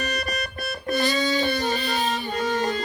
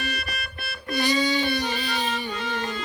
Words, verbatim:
(no speech)